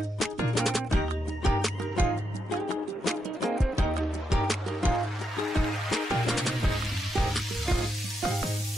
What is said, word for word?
(no speech)